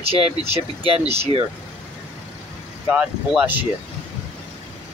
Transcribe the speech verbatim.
championship again this year. God bless you.